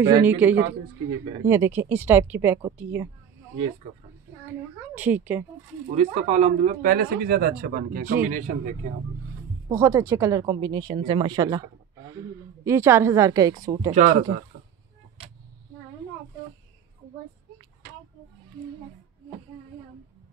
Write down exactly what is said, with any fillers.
Unique है ये, ये देखें इस टाइप की बैक होती है, ये इसका फ्रंट, ठीक है। और इसका अल्हम्दुलिल्लाह पहले से भी ज्यादा अच्छे बन गए, कॉम्बिनेशन देखें आप, बहुत अच्छे कलर कॉम्बिनेशन है माशाल्लाह। ये चार हजार का एक सूट है, चार हजार का।